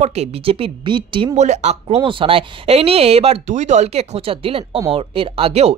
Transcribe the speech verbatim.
সম্পর্কে বিজেপির B team বলে আক্রমণ শানায়। এই নিয়ে এবার দুই দলকে খোঁচা দিলেন অমর। এর আগেও